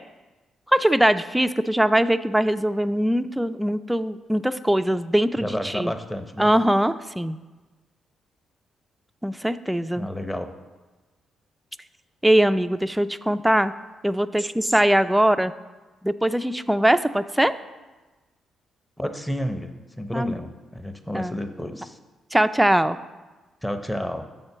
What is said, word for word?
Com atividade física, tu já vai ver que vai resolver muito, muito, muitas coisas dentro já de vai ti. Bastante. Aham, uhum, sim. Com certeza. Ah, legal. Ei, amigo, deixa eu te contar. Eu vou ter que sair agora. Depois a gente conversa, pode ser? Pode sim, amiga. Sem problema. Ah. A gente conversa ah. depois. Tchau, tchau. Tchau, tchau.